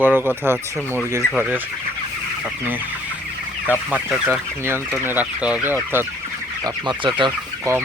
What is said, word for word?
বড় কথা হচ্ছে মুরগির ঘরের আপনি তাপমাত্রাটা নিয়ন্ত্রণে রাখতে হবে, অর্থাৎ তাপমাত্রাটা কম